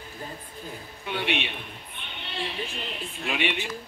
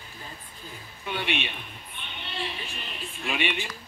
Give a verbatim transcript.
Todavía. Gloria a Dios.